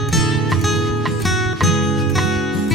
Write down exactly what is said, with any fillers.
(no speech)